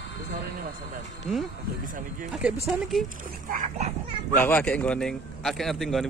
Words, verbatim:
Besar ini Mas sampean. Hmm? Akeh bisa niki. Akeh bisa niki. Lah aku akeh nggone, akeh ngerti nggone